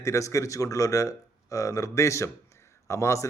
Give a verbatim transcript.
തിരസ്കരിച്ചുകൊണ്ടുള്ള ഒരു നിർദ്ദേശം ഹമാസിന്